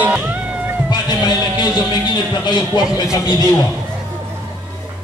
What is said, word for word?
Tupate maelekezo mengine tutakayokuwa tumekabidhiwa.